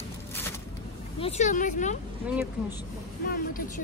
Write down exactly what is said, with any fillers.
Ну что, мы возьмем? Ну нет, конечно. Мама, это что?